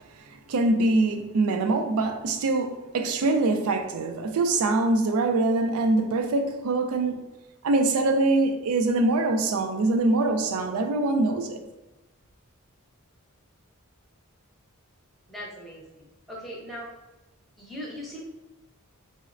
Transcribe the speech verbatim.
can be minimal but still extremely effective. A few sounds, the right rhythm, and the perfect hook, and I mean, suddenly is an immortal song, is an immortal sound. Everyone knows it. That's amazing. Okay, now you you seem